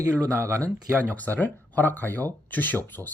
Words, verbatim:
길로 나아가는 귀한 역사를 허락하여 주시옵소서.